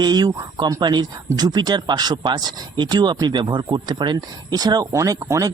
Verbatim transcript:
এইউ কোম্পানির জুপিটার পাঁচশো পাঁচ, এটিও আপনি ব্যবহার করতে পারেন। এছাড়াও অনেক অনেক